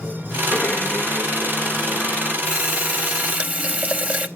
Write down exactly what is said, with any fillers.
(no speech)